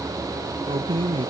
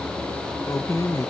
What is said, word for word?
Opening